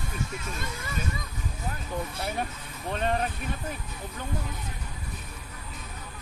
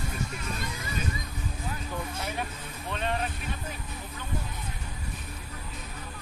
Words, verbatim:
Tayo na. Bola rugby na to eh. Oblong mo.